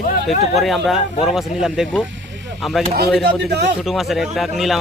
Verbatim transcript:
তো একটু পরে আমরা বড় মাছ নিলাম দেখবো। আমরা কিন্তু এর মধ্যে কিন্তু ছোট মাছের একটা নিলাম।